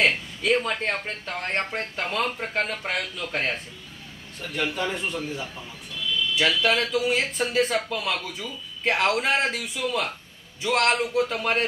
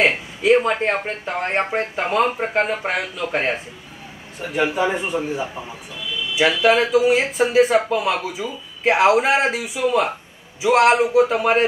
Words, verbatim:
એ માટે આપણે આપણે તમામ પ્રકારના પ્રયત્નો કર્યા છે. સર, જનતાને શું સંદેશ આપવા માંગશો? જનતાને તો હું એ જ સંદેશ આપવા માંગુ છું કે આવનારા દિવસોમાં જો આ લોકો તમારે